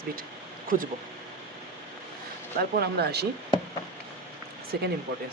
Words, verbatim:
Bit খুঁজব। তারপর আমরা আসি সেকেন্ড ইম্পর্টেন্স,